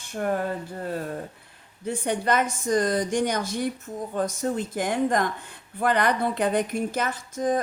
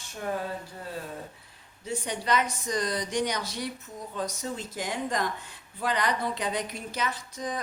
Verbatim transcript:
de, de cette valse d'énergie pour ce week-end. Voilà, donc avec une carte